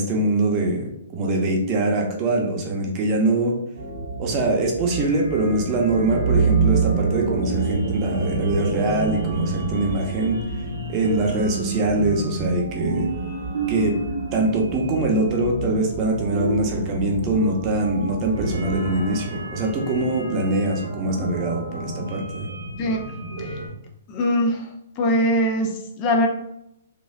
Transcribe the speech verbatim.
este mundo de, como de datear actual, o sea, en el que ya no, o sea, es posible, pero no es la norma, por ejemplo, esta parte de conocer gente en la, en la vida real y conocerte una imagen en las redes sociales, o sea, y que, que tanto tú como el otro tal vez van a tener algún acercamiento no tan, no tan personal en un inicio. O sea, ¿tú cómo planeas o cómo has navegado por esta parte? Sí. Mm, pues la verdad